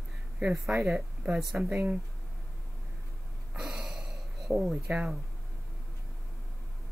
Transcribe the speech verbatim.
You're gonna fight it, but something... Oh, holy cow.